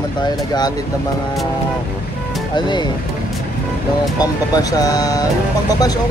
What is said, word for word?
Tayo nag-aatid ng mga ano eh, no, pambabash sa, yung pambabash okay.